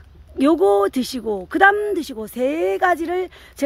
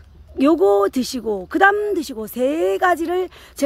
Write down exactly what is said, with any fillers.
요거 드시고 그 다음 드시고 세 가지를